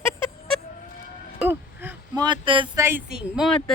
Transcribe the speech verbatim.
มอเตอร์ไซค์สิ่งมอเตอร์